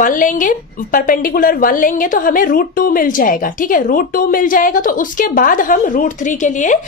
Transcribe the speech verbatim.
One लेंगे, perpendicular one लेंगे तो हमें रूट टू मिल जाएगा, ठीक है। रूट टू मिल जाएगा तो उसके बाद हम रूट थ्री के लिए